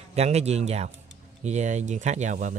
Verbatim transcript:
gắn cái viên vào, viên khác vào và mình